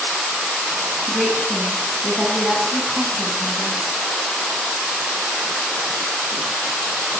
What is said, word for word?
great thing is that we have sweet confidence in God.